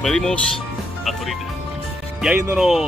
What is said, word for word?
Pedimos hasta ahorita. Ya yéndonos